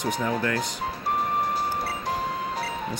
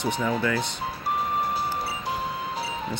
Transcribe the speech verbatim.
nowadays.